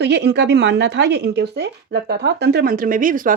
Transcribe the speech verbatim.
तो ये इनका भी मानना था, ये इनके उससे लगता था। तंत्र मंत्र में भी विश्वास